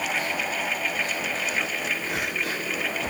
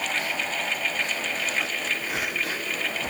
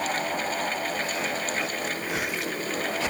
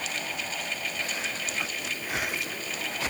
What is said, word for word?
(no speech)